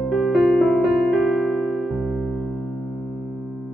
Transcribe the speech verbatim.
(no speech)